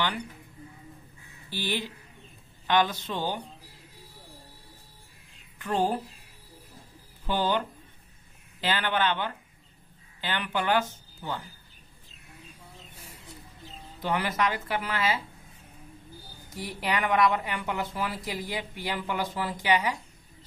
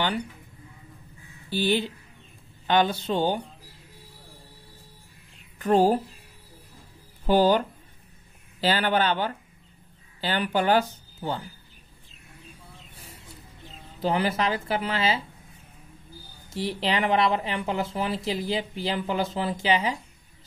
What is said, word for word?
is also true for n बराबर m plus one. तो हमें साबित करना है कि n बराबर m प्लस वन के लिए पी एम प्लस वन क्या है,